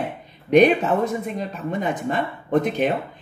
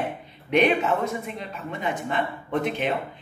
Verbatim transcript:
내일 바오 선생을 방문하지만 어떻게 해요?